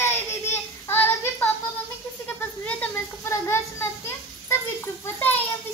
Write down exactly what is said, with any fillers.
दीदी और अभी पापा मम्मी किसी के पास गए तो मैं इसको पूरा घर सुनाती हूँ, तभी तो पता है।